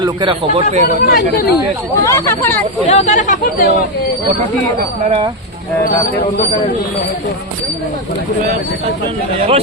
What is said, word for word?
লোকেরা খবর পেয়ে অটোটি আপনারা রাতের অন্ধকারের জন্য হয়তো